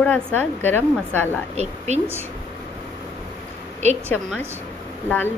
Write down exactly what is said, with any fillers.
थोड़ा सा गरम मसाला एक पिंच, एक चम्मच लाल